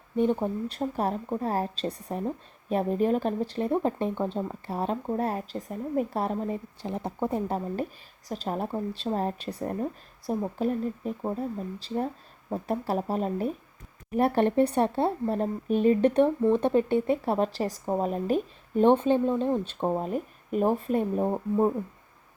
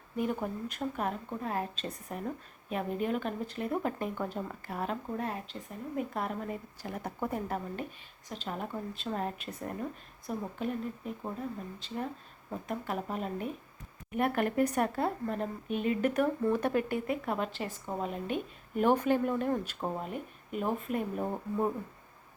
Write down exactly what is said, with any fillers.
నేను కొంచెం కారం కూడా యాడ్ చేసేసాను. యా వీడియోలో కనిపించలేదు, బట్ నేను కొంచెం కారం కూడా యాడ్ చేశాను. మేము కారం అనేది చాలా తక్కువ తింటామండి, సో చాలా కొంచెం యాడ్ చేశాను. సో ముక్కలన్నింటినీ కూడా మంచిగా మొత్తం కలపాలండి. ఇలా కలిపేశాక మనం లిడ్తో మూత పెట్టయితే కవర్ చేసుకోవాలండి. లో ఫ్లేమ్లోనే ఉంచుకోవాలి. లో ఫ్లేమ్లో